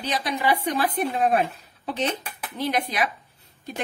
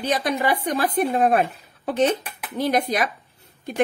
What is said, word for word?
Dia akan rasa masin, teman-teman. Okey, ni dah siap. Kita